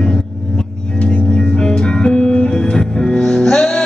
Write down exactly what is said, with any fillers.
(no speech)